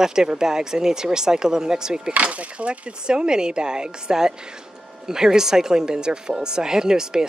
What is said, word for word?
leftover bags. I need to recycle them next week because I collected so many bags that my recycling bins are full, so I have no space